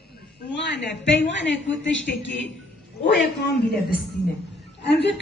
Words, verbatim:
وانه پیوانه کو تشتکی او یکان بیله بستینه.